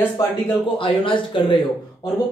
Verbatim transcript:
gas particle को ionised कर रहे हो और वो